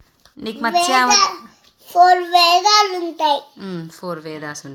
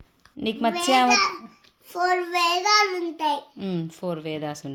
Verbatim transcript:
నీకు మత్స్య ఫోర్ వేదాలు ఉంటాయి. ఫోర్ వేదాస్ ఉంటాయి.